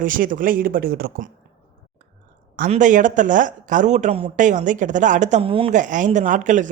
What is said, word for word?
விஷயத்துக்குள்ளே ஈடுபட்டுக்கிட்டு இருக்கும். அந்த இடத்துல கருவுற்ற முட்டை வந்து கிட்டத்தட்ட அடுத்த மூன்று ஐந்து நாட்களுக்கு